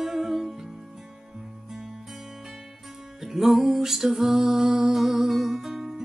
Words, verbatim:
But most of all,